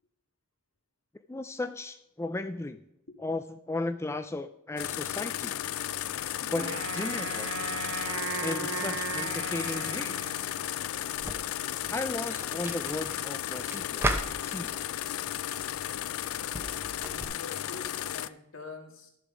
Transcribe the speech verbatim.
It was such commentary of on a class of, and society, but humorous in such entertaining way. I was on the verge of my teacher. and turns